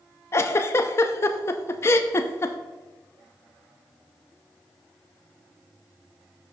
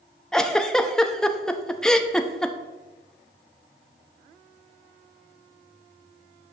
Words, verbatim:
(no speech)